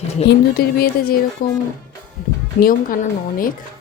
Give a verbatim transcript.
হিন্দুদের বিয়েতে যেরকম নিয়মকানুন অনেক,